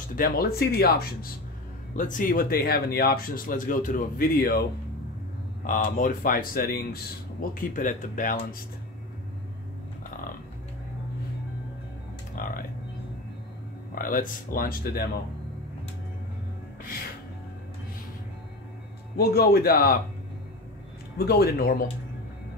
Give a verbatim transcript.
the demo. Let's see the options. Let's see what they have in the options. Let's go to the video, uh, modified settings. We'll keep it at the balanced. Um, all right. All right, let's launch the demo. We'll go with uh, we'll go with a normal.